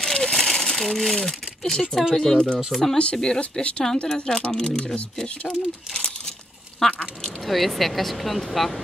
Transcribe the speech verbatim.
O nie. Ja się cały dzień sama siebie rozpieszczałam, teraz Rafał mnie będzie rozpieszczał. A, to jest jakaś klątwa.